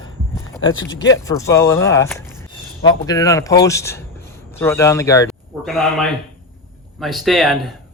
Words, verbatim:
That's what you get for falling off. Well, we'll get it on a post, throw it down in the garden. Working on my, my stand.